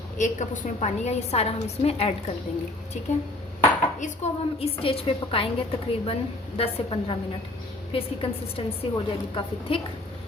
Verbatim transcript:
एक कप उसमें पानी का, ये सारा हम इसमें ऐड कर देंगे। ठीक है, इसको अब हम इस स्टेज पे पकाएंगे तकरीबन दस से पंद्रह मिनट। फिर इसकी कंसिस्टेंसी हो जाएगी काफ़ी थिक